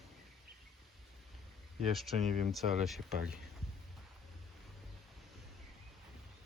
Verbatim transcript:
Jeszcze nie wiem co, ale się pali.